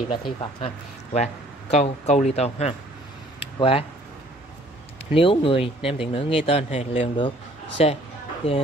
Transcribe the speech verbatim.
và thi Phật ha, và câu câu ly tôn ha. Và nếu người nam thiện nữ nghe tên thì liền được C